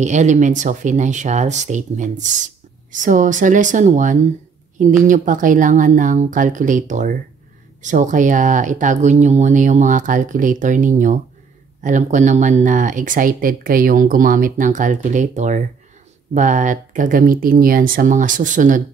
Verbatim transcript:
elements of financial statements. So, sa lesson one, hindi nyo pa kailangan ng calculator. So, kaya itago nyo muna yung mga calculator ninyo. Alam ko naman na excited kayong gumamit ng calculator. But, gagamitin nyo yan sa mga susunod